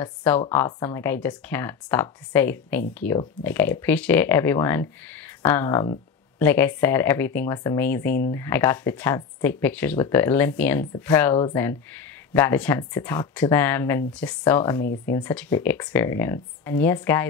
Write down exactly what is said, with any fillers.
That's so awesome. Like, I just can't stop to say thank you. Like, I appreciate everyone. Um, like I said, everything was amazing. I got the chance to take pictures with the Olympians, the pros, and got a chance to talk to them, and just so amazing. Such a great experience. And yes, guys,